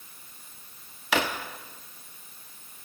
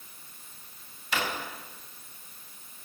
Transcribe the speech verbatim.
(no speech)